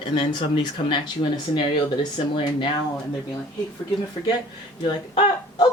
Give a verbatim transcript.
and then somebody's coming at you in a scenario that is similar now, and they're being like, hey, forgive and forget. You're like, ah, okay.